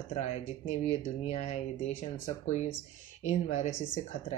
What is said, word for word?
खतरा है। जितनी भी ये दुनिया है, ये देश है, उन सबको इस इन वायरसेस से खतरा है।